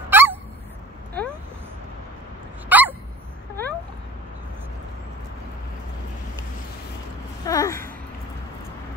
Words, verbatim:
Ah.